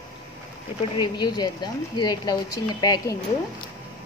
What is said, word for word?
ఇప్పుడు రివ్యూ చేద్దాం. ఇది ఇట్లా వచ్చింది ప్యాకింగ్.